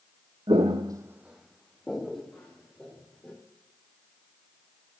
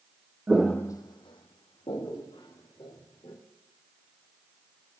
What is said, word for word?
(no speech)